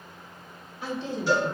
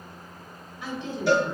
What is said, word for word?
I didn't.